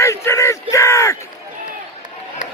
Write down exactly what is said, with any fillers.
his dick!